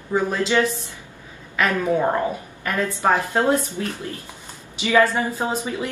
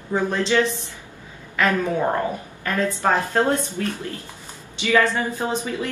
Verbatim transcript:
Religious and Moral. And it's by Phyllis Wheatley. Do you guys know who Phyllis Wheatley is?